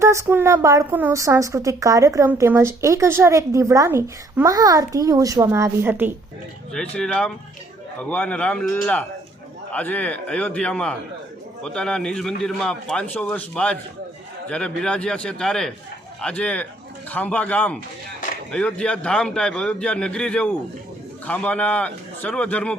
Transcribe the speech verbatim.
સ્કૂલના બાળકોનો સાંસ્કૃતિક કાર્યક્રમ તેમજ એક હજાર એક દીવડાની મહાઆરતી યોજવામાં આવી હતી. જય શ્રી રામ. ભગવાન રામલલ્લા આજે અયોધ્યામાં પોતાના નિજ મંદિરમાં પાંચસો વર્ષ બાદ જ્યારે બિરાજ્યા છે ત્યારે આજે ખાંભા ગામ અયોધ્યા ધામ ટાઈપ અયોધ્યા નગરી જેવું ખાંભાના સર્વ ધર્મ